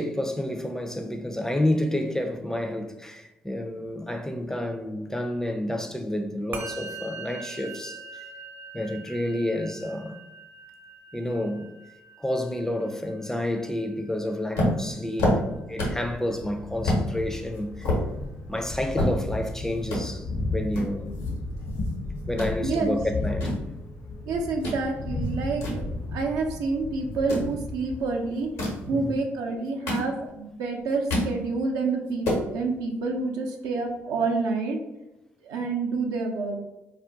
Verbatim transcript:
personally for myself because I need to take care of my health. Um, I think I'm done and dusted with lots of uh, night shifts where it really has, uh, you know, caused me a lot of anxiety because of lack of sleep. It hampers my concentration. My cycle of life changes when you when I used to work Yes, at night. yes, exactly. Like I have seen people who sleep early, who wake early, have better schedule than the people than people who just stay up all night and do their work.